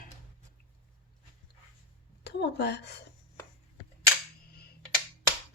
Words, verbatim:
Tall glass.